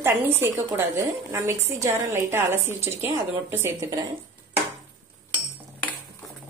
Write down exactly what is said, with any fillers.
தண்ணி சேர்க்க கூடாது. நான் மிக்ஸி ஜாரை லைட்டா அலசி வச்சிருக்கேன், அதை மட்டும் சேர்த்துக்கிறேன்.